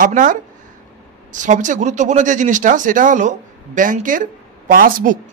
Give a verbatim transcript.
আপনার সবচেয়ে গুরুত্বপূর্ণ যে জিনিসটা সেটা হলো ব্যাংকের পাসবুক